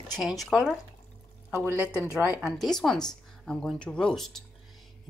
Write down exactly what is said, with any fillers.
change color. I will let them dry, and these ones I'm going to roast.